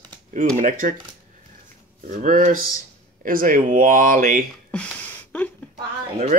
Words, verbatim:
Ooh, Manectric. The reverse is a Wally. And the